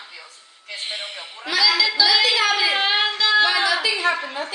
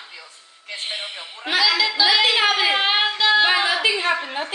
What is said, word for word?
Que espero que ocurra. No, nothing happened. Nothing happened. Nothing